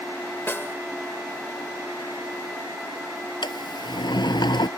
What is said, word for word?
(no speech)